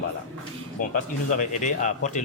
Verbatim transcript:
Voilà. Bon, parce qu'ils nous avaient aidé à porter